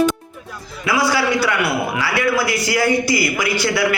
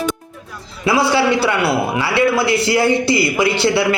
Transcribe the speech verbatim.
नमस्कार मित्रांनो, नांदेडमध्ये सी आय टी परीक्षेदरम्यान